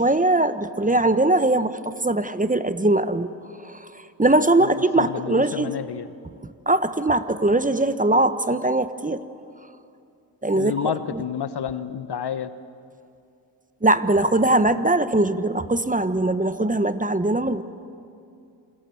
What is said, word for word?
شوية الكلية عندنا هي محتفظة بالحاجات القديمة أوي، إنما إن شاء الله أكيد مع التكنولوجيا دي اه أكيد مع التكنولوجيا دي هيطلعوا أقسام تانية كتير، لأن زي الماركتنج مثلا دعاية. لا بناخدها مادة لكن مش بتبقى قسم عندنا، بناخدها مادة عندنا من